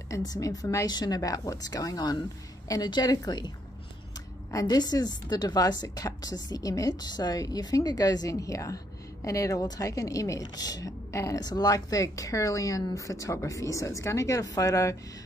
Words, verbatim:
and some information about what's going on energetically. And this is the device that captures the image. So your finger goes in here and it will take an image, and it's like the Kirlian photography. So it's going to get a photo